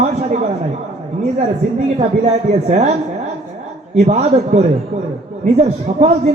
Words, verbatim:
শাদী করে নাই, নিজের জিন্দেগিটা বিলায় দিয়েছেন ইবাদত করে, নিজের সকল